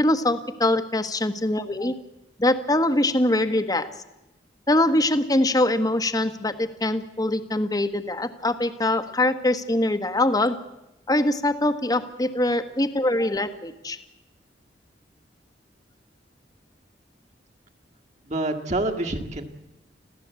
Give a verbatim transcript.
philosophical questions in a way that television rarely does. Television can show emotions, but it can't fully convey the depth of a ca- character's inner dialogue or the subtlety of literar- literary language. But television can